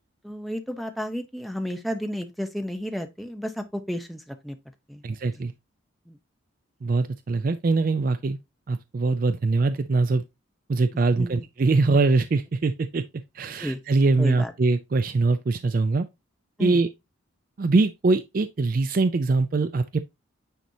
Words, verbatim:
तो वही तो बात आ गई कि हमेशा दिन एक जैसे नहीं रहते, बस आपको पेशेंस रखने पड़ते हैं। जी। एग्ज़ैक्टली। हुँ, बहुत अच्छा लगा कहीं न कहीं वाक़ई आपको बहुत-बहुत धन्यवाद इतना सब मुझे काल्म करने के लिए और जी, चलिए मैं कोई बात आपसे एक क्वेश्चन और पूछना चाहूँगा कि हुँ। अभी कोई एक रीसेंट एग्ज़ाम्पल आपके